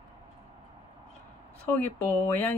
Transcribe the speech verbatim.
속이 뽀얀